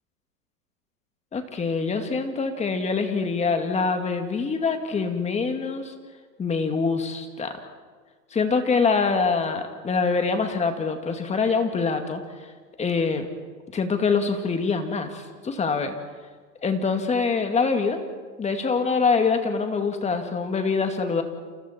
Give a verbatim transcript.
Okey, yo siento que yo elegiría la bebida que menos me gusta. Siento que la me la bebería más rápido, pero si fuera ya un plato, eh, siento que lo sufriría más, ¿tú sabes? Entonces, la bebida, de hecho, una de las bebidas que menos me gusta son bebidas saludables.